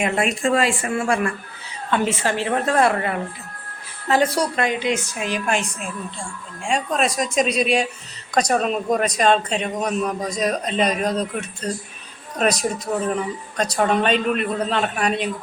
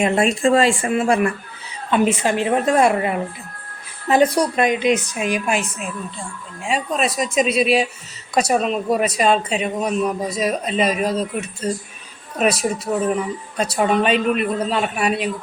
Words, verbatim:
വെള്ളരിക്ക പായസം എന്ന് പറഞ്ഞാൽ അമ്പിസ്വാമിയുടെ പോലത്തെ വേറൊരാളും കേട്ടോ. നല്ല സൂപ്പറായി ടേസ്റ്റായ പായസമായിരുന്നു കേട്ടോ. പിന്നെ കുറച്ച് ചെറിയ ചെറിയ കച്ചവടങ്ങൾക്ക് കുറച്ച് ആൾക്കാരൊക്കെ വന്നു. അപ്പോൾ എല്ലാവരും അതൊക്കെ എടുത്ത് കുറച്ച് എടുത്ത് കൊടുക്കണം. കച്ചവടങ്ങൾ അതിൻ്റെ ഉള്ളിൽ കൊണ്ട് നടക്കണമെന്ന് ഞങ്ങൾക്ക്